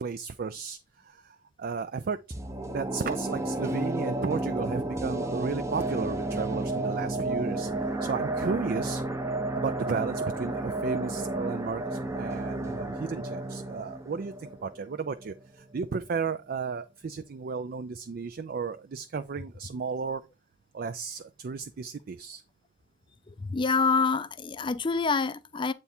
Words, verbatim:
place first. Uh, I've heard that spots like Slovenia and Portugal have become really popular with travelers in the last few years. So I'm curious about the balance between uh, famous landmarks and uh, hidden gems. Uh, what do you think about that? What about you? Do you prefer uh, visiting well-known destination or discovering smaller, less touristy cities? Yeah, actually, I I